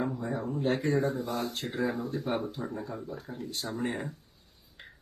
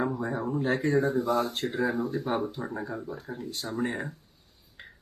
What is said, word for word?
ਹੋਇਆ ਉਹਨੂੰ ਲੈ ਕੇ ਜਿਹੜਾ ਵਿਵਾਦ ਛਿੜ ਰਿਹਾ ਮੈਂ ਉਹਦੇ ਬਾਬਤ ਤੁਹਾਡੇ ਨਾਲ ਗੱਲਬਾਤ ਕਰਨ ਲਈ ਸਾਹਮਣੇ ਆਇਆ।